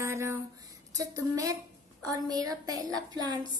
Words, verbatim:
आ रहा हूँ। अच्छा, तो मैं और मेरा पहला प्लांट